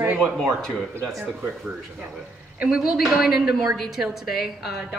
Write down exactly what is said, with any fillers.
Right. We'll want more to it, but that's yeah. the quick version yeah. of it. And we will be going into more detail today. Uh,